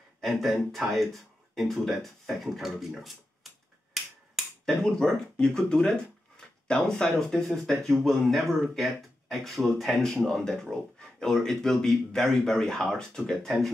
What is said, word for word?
and then tie it into that second carabiner. That would work. You could do that. Downside of this is that you will never get actual tension on that rope, or it will be very, very hard to get tension